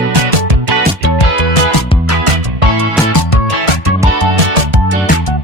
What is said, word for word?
(no speech)